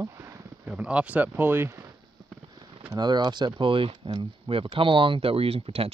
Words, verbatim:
We have an offset pulley, another offset pulley, and we have a come along that we're using for tension.